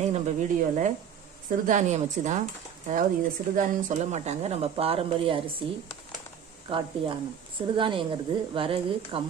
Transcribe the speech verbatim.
நம்ம வீடியோவில் சிறுதானியம் வச்சு தான், அதாவது இது சிறுதானியம்னு சொல்ல மாட்டாங்க, நம்ம பாரம்பரிய அரிசி காட்டு யானம். சிறுதானியங்கிறது வரகு, கம்